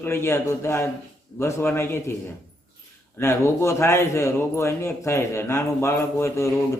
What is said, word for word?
લઈ ગયા તો ત્યાં બસવાના ક્યાંથી છે? અને રોગો થાય છે, રોગો અનેક થાય છે. નાનું બાળક હોય તો રોગ